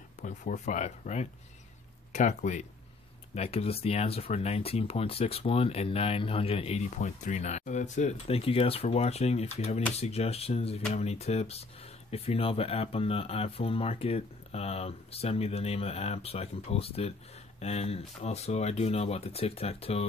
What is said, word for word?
point four five, right? Calculate. That gives us the answer for nineteen point six one and nine hundred eighty point three nine. So that's it. Thank you guys for watching. If you have any suggestions, if you have any tips, if you know of an app on the iPhone market, uh, send me the name of the app so I can post it. And also, I do know about the tic-tac-toe.